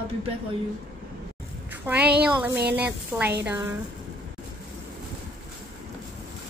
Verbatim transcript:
I'll prepare for you. twenty minutes later.